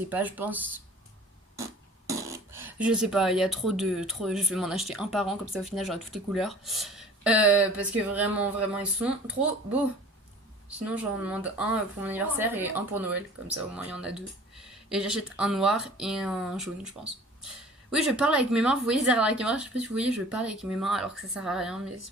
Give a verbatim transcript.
sais pas, je pense... Je sais pas, il y a trop de... trop. Je vais m'en acheter un par an, comme ça au final j'aurai toutes les couleurs. Euh, parce que vraiment, vraiment, ils sont trop beaux. Sinon j'en demande un pour mon anniversaire et un pour Noël, comme ça au moins il y en a deux. Et j'achète un noir et un jaune, je pense. Oui, je parle avec mes mains, vous voyez derrière la caméra, je sais pas si vous voyez, je parle avec mes mains alors que ça sert à rien, mais